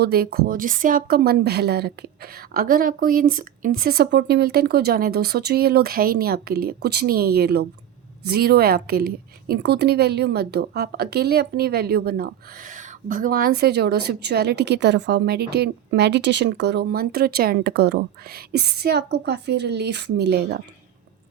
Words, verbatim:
वो देखो जिससे आपका मन बहला रखे। अगर आपको इन इनसे सपोर्ट नहीं मिलता, इनको जाने दो। सोचो ये लोग है ही नहीं आपके लिए, कुछ नहीं है, ये लोग ज़ीरो है आपके लिए। इनको उतनी वैल्यू मत दो, आप अकेले अपनी वैल्यू बनाओ। भगवान से जोड़ो, स्पिरिचुअलिटी की तरफ आओ, मेडिटेट मेडिटेशन करो, मंत्र चैंट करो, इससे आपको काफ़ी रिलीफ मिलेगा।